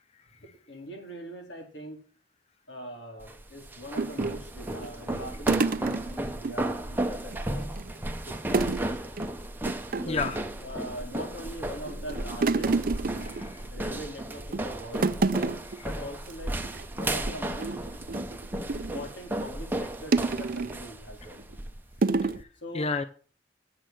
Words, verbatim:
Indian Railways, I think, uh, is one of the most re- uh, remarkable companies in India's infrastructure system. So it Yeah. is uh, not only one of the largest railway network in the world, but also like contributes important public sector development as well. So Yeah.